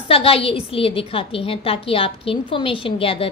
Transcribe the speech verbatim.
सगा ये इसलिए दिखाती हैं ताकि आपकी इन्फॉर्मेशन गैदर